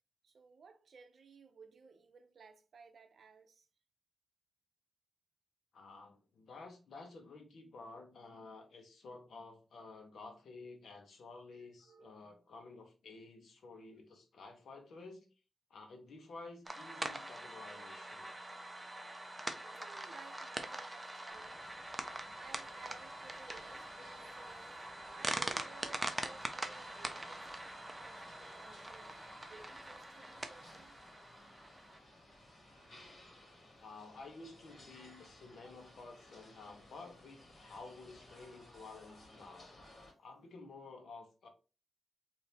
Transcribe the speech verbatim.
So, what genre would you even classify that as? Uh, that's that's a tricky part. Uh, it's sort of uh, gothic and surrealist uh, coming of age story with a sci-fi twist. Uh, it defies easy categorization. Hmm, Uh, I used to be a cinema person, uh, but with how streaming runs now, I've become more of